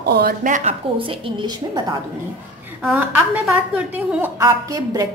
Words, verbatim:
और मैं आपको उसे इंग्लिश में बता दूंगी। अब मैं बात करती हूँ आपके ब्रेक